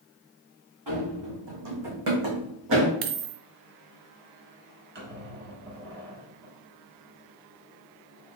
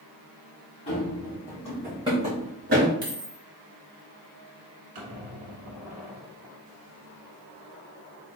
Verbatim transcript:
(no speech)